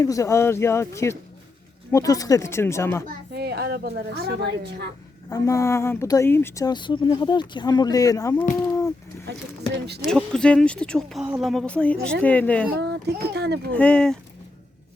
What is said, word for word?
Ne güzel ağır yağ, kir. Motosiklet içilmiş ama. He, arabalara şeylere. Ama bu da iyiymiş Cansu. Bu ne kadar ki hamurlayan. Aman. Ay çok güzelmiş. Çok güzelmiş de çok pahalı ama baksana yetmiş T L. Ama tek bir tane bu. He.